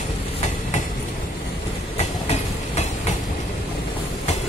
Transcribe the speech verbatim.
(no speech)